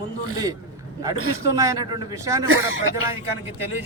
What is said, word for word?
ముందుండి నడిపిస్తున్నాయనేటువంటి విషయాన్ని కూడా ప్రజానీకానికి తెలియజేయాలి.